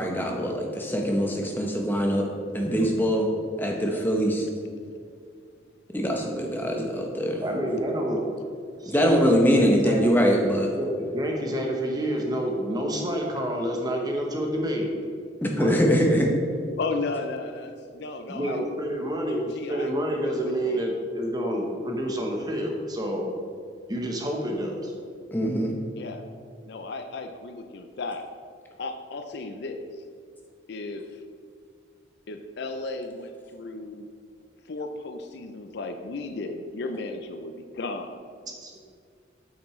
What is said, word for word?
I got what, like the second most expensive lineup in baseball after the Phillies. You got some good guys out there. I mean, that don't, that don't really mean anything. You're right, but the Yankees had it for years. No, no slight, Carl. Let's not get into a debate. oh no, no, no, no. You know, spending money, spending money doesn't mean that it's going to produce on the field. So you just hope it does. Mm-hmm. Yeah. No, I, I agree with you with that. I, I'll say this: if if L A went through four postseasons like we did, your manager would be gone.